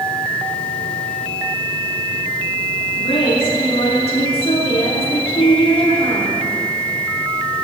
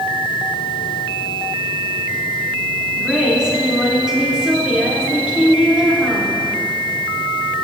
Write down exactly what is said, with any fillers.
Grace came running to meet Sylvia as they came near their home.